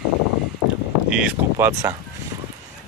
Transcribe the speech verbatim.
и искупаться.